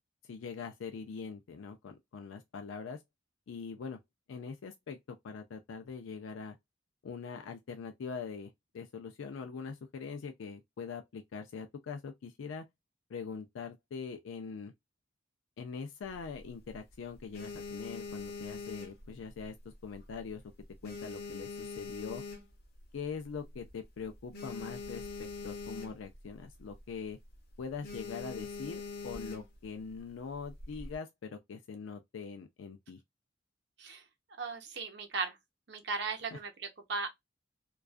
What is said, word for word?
sí llega a ser hiriente, ¿no? Con con las palabras. Y bueno, en ese aspecto, para tratar de llegar a una alternativa de de solución o alguna sugerencia que pueda aplicarse a tu caso, quisiera preguntarte en en esa interacción que llegas a tener cuando te hace, pues, ya sea estos comentarios o que te cuenta lo que le sucedió, ¿qué es lo que te preocupa más respecto a cómo reaccionas? ¿Lo que puedas llegar a decir o lo que no digas, pero que se note en en ti? Oh, sí, mi cara. Mi cara es lo que me preocupa